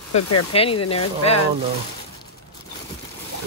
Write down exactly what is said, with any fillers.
Put a pair of panties in there, it's oh, bad. Oh no.